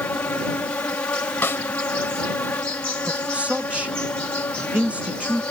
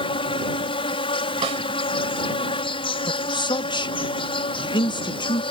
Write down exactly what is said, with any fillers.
Of such institute